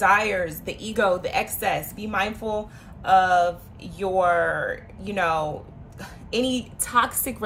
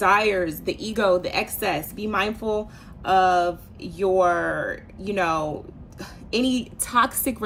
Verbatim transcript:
desires, the ego, the excess. Be mindful of your, you know, any toxic